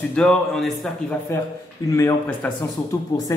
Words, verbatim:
Tu dors et on espère qu'il va faire une meilleure prestation, surtout pour cette